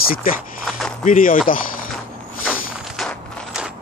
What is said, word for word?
sitten videoita